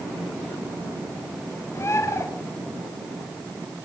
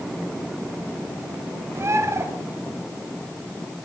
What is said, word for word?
(no speech)